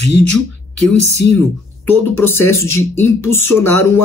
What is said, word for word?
vídeo que eu ensino todo o processo de impulsionar um